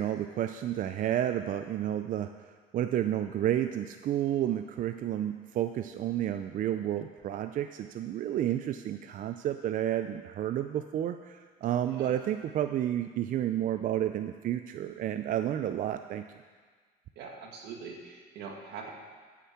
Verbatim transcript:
All the questions I had about, you know, the what if there are no grades in school and the curriculum focused only on real world projects? It's a really interesting concept that I hadn't heard of before. Um, but I think we'll probably be hearing more about it in the future. And I learned a lot. Thank you. Yeah, absolutely. You know, having